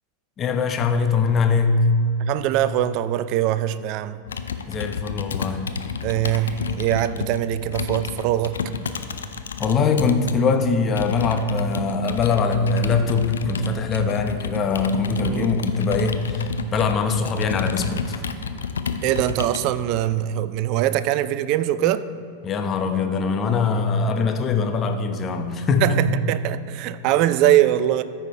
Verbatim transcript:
ايه يا باشا، عامل ايه؟ طمنا عليك. الحمد لله يا اخويا، انت اخبارك ايه؟ وحشنا يا عم. زي الفل والله. ايه ايه قاعد بتعمل ايه كده في وقت فراغك؟ والله كنت دلوقتي آه، بلعب آه، بلعب على اللابتوب. كنت فاتح لعبة يعني كده، كمبيوتر جيم، وكنت بقى ايه بلعب مع ناس صحابي يعني على ديسكورد. ايه ده انت اصلا من هواياتك يعني الفيديو جيمز وكده؟ يا نهار ابيض، انا من وانا قبل ما اتولد وانا بلعب جيمز يا عم. عامل زيي والله.